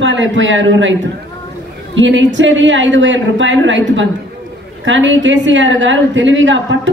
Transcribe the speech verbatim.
అయిపోయారు రైతులు. ఈయన ఇచ్చేది ఐదు వేల రూపాయలు రైతు బంధు. కానీ కేసీఆర్ గారు తెలివిగా పట్టు